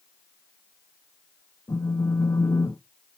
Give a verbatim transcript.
(no speech)